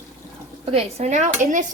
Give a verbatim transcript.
Okay, so now in this